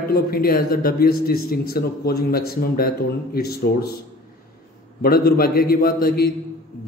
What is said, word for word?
Capital of India has the dubious distinction of causing maximum death on its roads. बड़े दुर्भाग्य की बात है कि